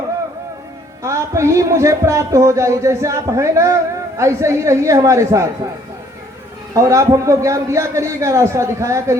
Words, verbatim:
आप ही मुझे प्राप्त हो जाइए, जैसे आप हैं ना ऐसे ही रहिए हमारे साथ, और आप हमको ज्ञान दिया करिएगा, रास्ता दिखाया करिए।